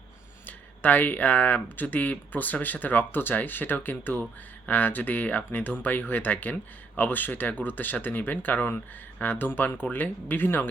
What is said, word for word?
তাই যদি প্রস্রাবের সাথে রক্ত যায় সেটাও কিন্তু যদি আপনি ধূমপায়ী হয়ে থাকেন অবশ্যই এটা গুরুত্বের সাথে নেবেন, কারণ ধূমপান করলে বিভিন্ন অঙ্গে